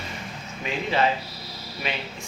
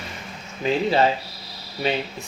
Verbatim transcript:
मेरी राय में